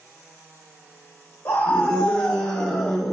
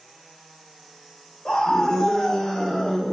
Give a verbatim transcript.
(no speech)